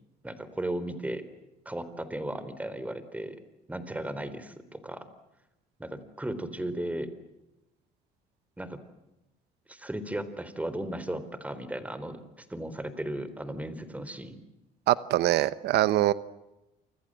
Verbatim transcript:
なんかこれを見て変わった点はみたいな言われて、なんちゃらがないですとか、なんか来る途中で、なんかすれ違った人はどんな人だったかみたいな、あの質問されてるあの面接のシーン。あったね。あの、